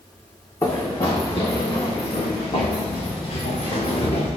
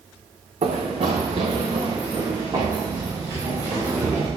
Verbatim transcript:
(no speech)